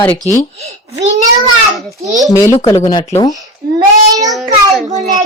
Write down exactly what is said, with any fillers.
వారికి మేలు కలుగునట్లు